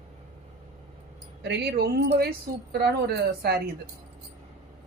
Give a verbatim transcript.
Really ரொம்பவே சூப்பரான ஒரு சாரி இது.